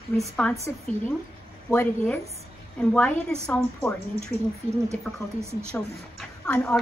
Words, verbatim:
responsive feeding, what it is, and why it is so important in treating feeding difficulties in children. On August